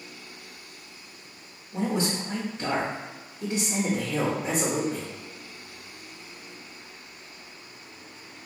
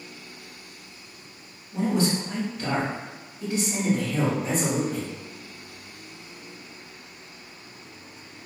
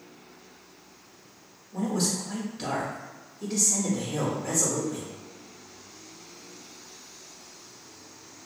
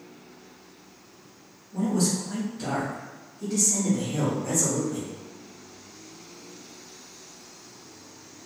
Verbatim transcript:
When it was quite dark, he descended the hill resolutely.